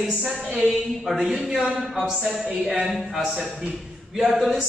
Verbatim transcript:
set A or the union of set A and uh, set B. We are to list